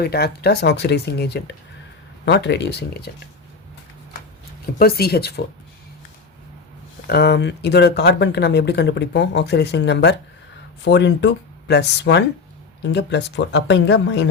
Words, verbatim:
It acts as oxidizing agent, not reducing agent. இப்போ C H four இதோட கார்பனுக்கு நம்ம எப்படி கண்டுபிடிப்போம்? Oxidising number four into plus one, இங்கே plus four, அப்போ இங்கே minus